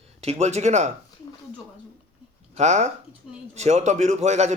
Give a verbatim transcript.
ঠিক বলছি কি না? হ্যাঁ, সেও তো বিরূপ হয়ে গেছে।